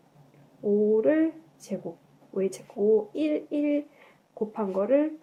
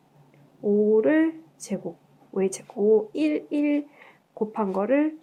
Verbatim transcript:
오를 제곱, 오의 제곱, 일, 일 곱한 거를